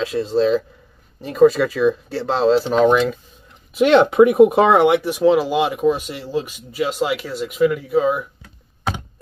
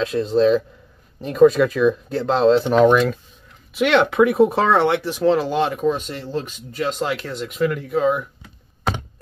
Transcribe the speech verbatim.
is there. And of course you got your get bioethanol ring. So yeah, pretty cool car. I like this one a lot. Of course, it looks just like his Xfinity car.